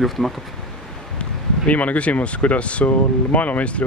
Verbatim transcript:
juhtuma hakkab. Viimane küsimus, kuidas sul maailmameistri